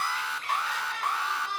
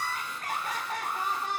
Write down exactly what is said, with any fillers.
(no speech)